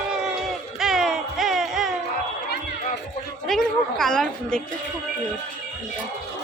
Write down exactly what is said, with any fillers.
এটা কিন্তু খুব কালারফুল, দেখতে খুব কিউট।